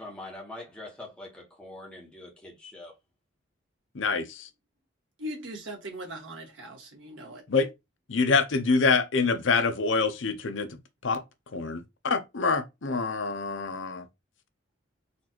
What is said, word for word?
my mind, I might dress up like a corn and do a kid's show. Nice. You do something with a haunted house, and you know it. But you'd have to do that in a vat of oil, so you turn into popcorn.